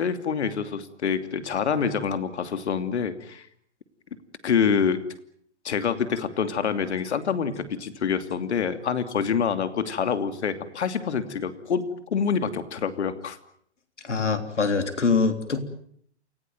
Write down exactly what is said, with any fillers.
캘리포니아에 있었을 때 그때 자라 매장을 한번 갔었었는데 그 제가 그때 갔던 자라 매장이 산타모니카 비치 쪽이었었는데 안에 거짓말 안 하고 자라 옷의 한 팔십 퍼센트가 꽃, 꽃무늬밖에 없더라고요. 아, 맞아요. 그, 또,